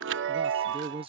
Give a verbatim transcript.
Thus, there was